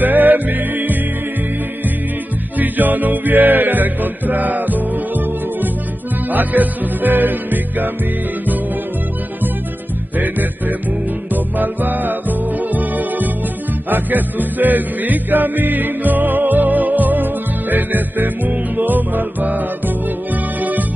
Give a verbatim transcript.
de mí si yo no hubiera encontrado a Jesús en mi camino, en este mundo malvado, a Jesús en mi camino, en este mundo malvado.